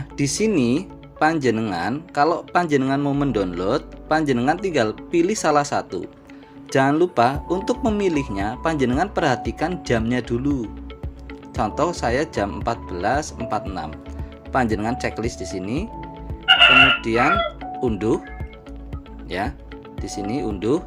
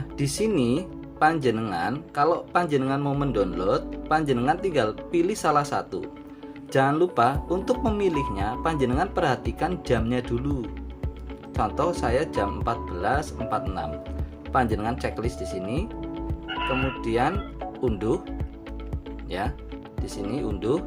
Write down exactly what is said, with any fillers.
Di sini panjenengan, kalau panjenengan mau mendownload, panjenengan tinggal pilih salah satu. Jangan lupa untuk memilihnya, panjenengan perhatikan jamnya dulu. Contoh saya jam empat belas empat puluh enam. Panjenengan checklist di sini, kemudian unduh, ya. Di sini unduh.